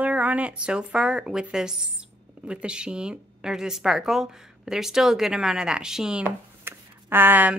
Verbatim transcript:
on it so far with this, with the sheen or the sparkle, but there's still a good amount of that sheen. Um,